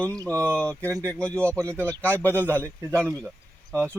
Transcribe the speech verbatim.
किरण technology वापरले त्याला काय बदल झाले हे जाणून घेऊया.